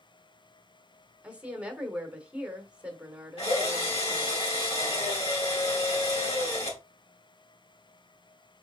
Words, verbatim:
I see him everywhere but here, said Bernardo.